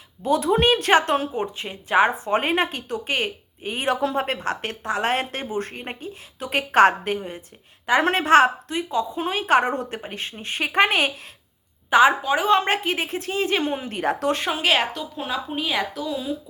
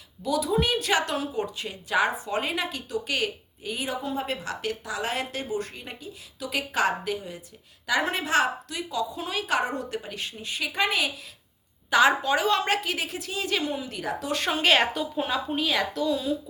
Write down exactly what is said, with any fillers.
বধূ নির্যাতন করছে, যার ফলে নাকি তোকে এই রকমভাবে ভাতের থালাতে বসিয়ে নাকি তোকে কাঁদতে হয়েছে। তার মানে ভাব, তুই কখনোই কারোর হতে পারিস নি। সেখানে তারপরেও আমরা কি দেখেছি যে মন্দিরা তোর সঙ্গে এত ফোনাফুনি, এত অমুক